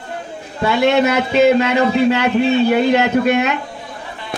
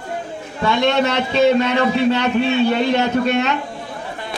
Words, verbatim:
पहले मैच के man of the match भी यही रह चुके हैं।